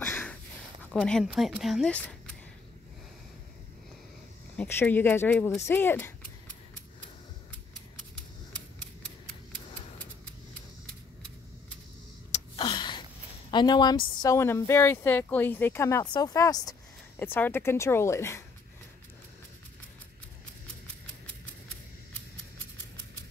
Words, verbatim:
I'll go ahead and plant down this. Make sure you guys are able to see it. I know I'm sowing them very thickly. They come out so fast, it's hard to control it.